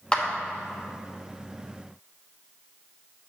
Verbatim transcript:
(no speech)